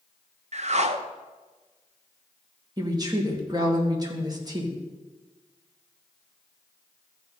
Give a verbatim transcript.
He retreated, growling between his teeth.